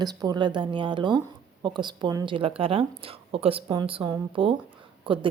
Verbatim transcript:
స్పూన్ల ధనియాలు, ఒక స్పూన్ జీలకర్ర, ఒక స్పూన్ సోంపు, కొద్ది